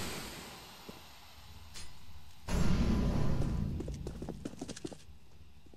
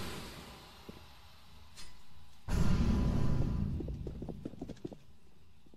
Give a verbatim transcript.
(no speech)